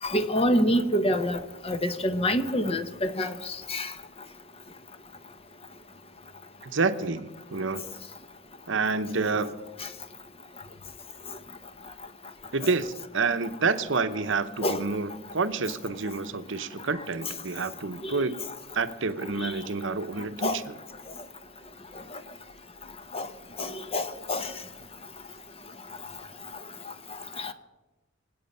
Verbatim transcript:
We all need to develop a digital mindfulness, perhaps. Exactly, you know, and uh, it is. And that's why we have to be more conscious consumers of digital content. We have to be proactive in managing our own attention.